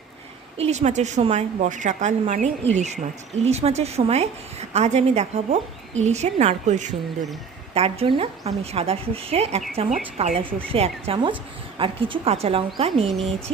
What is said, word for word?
ইলিশ মাছের সময়, বর্ষাকাল মানে ইলিশ মাছ। ইলিশ মাছের সময় আজ আমি দেখাবো ইলিশের নারকেল সুন্দরী। তার জন্য আমি সাদা সর্ষে এক চামচ, কালা সর্ষে এক চামচ আর কিছু কাঁচা লঙ্কা নিয়ে নিয়েছি।